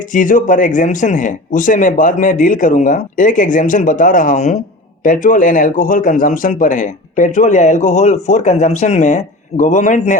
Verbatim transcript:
चीज़ों पर एग्जेम्पशन है, उसे मैं बाद में डील करूंगा। एक एग्जेम्पशन बता रहा हूँ, पेट्रोल एंड अल्कोहल कंजम्पशन पर है। पेट्रोल या अल्कोहल फॉर कंजम्पशन में गवर्नमेंट ने